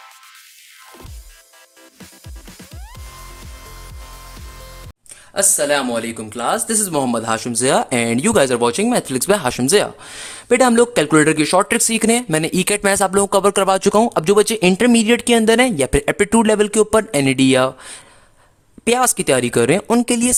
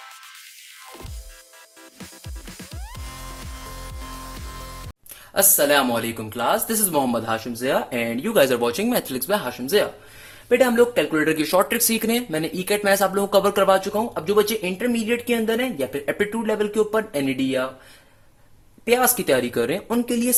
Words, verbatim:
अस्सलाम वालेकुम class, this is Mohammad Hashim Zia and you guys are watching mathematics bye Hashim Zia. बेटा हम लोग कैलकुलेटर की शॉर्ट ट्रिक सीख रहे हैं। मैंने ई कैट मैथ्स आप लोगों को कवर करवा चुका हूं। अब जो बच्चे इंटरमीडिएट के अंदर हैं या फिर एप्टीट्यूड लेवल के ऊपर एनईडी या प्यास की तैयारी कर रहे हैं उनके लिए